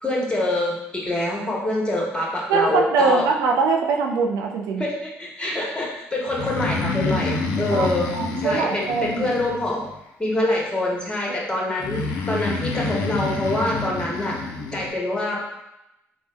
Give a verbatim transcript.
เพื่อนเจออีกแล้ว พอเพื่อนเจอปั๊บอะ เพื่อเนราคนเดกิ็ มเปล่าคะ? ต้องให้เขาไปทำบุญนะเอาจริง ๆ เป็นคนคนใหม่ค่ะ คนใหม่ เออ๋อ อ เพใืช่่ อนหลายเป็น คน เป็นเพื่อนร่วมหอ มีเพื่อนหลายคน ใช่ แต่ตอนนั้น ตอนนั้นที่กระทบเรา เพราะว่าตอนนั้นน่ะกลายเป็นว่า